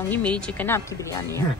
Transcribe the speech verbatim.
ये मेरी चिकन है, आपकी बिरयानी है।